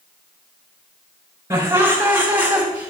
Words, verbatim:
(no speech)